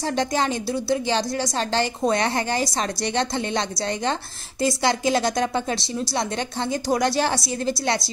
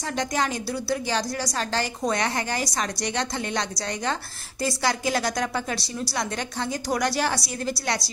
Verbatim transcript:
साडा ध्यान इधर उधर गया तो जो साडा एक होया हैगा ये सड़ जाएगा, थले लग जाएगा। तो इस करके लगातार आपां कड़छी नूं चलाते रखांगे। थोड़ा जिहा असीं इहदे विच इलायची